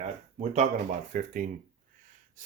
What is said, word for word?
We're talking about fifteen